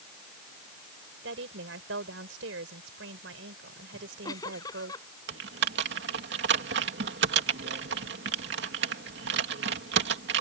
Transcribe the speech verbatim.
That evening I fell downstairs and sprained my ankle and had to stay in bed for a